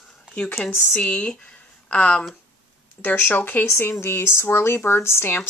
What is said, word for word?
you can see um, they're showcasing the Swirly Bird stamp